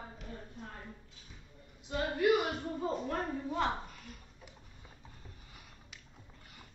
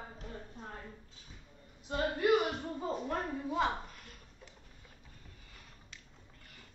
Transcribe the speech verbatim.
at a time. So the viewers will vote one you want.